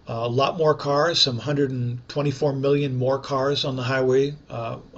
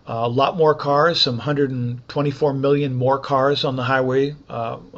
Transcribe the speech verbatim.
A lot more cars, some one hundred twenty-four million more cars on the highway uh,